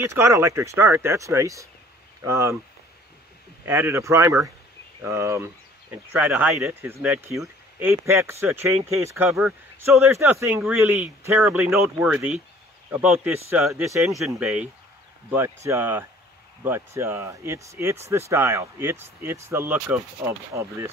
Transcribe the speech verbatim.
It's got electric start, that's nice. Um, added a primer um, and try to hide it, isn't that cute? Apex uh, chain case cover. So there's nothing really terribly noteworthy about this uh, this engine bay, but uh, but uh, it's it's the style. It's it's the look of of, of this